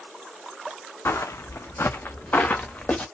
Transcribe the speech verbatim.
(no speech)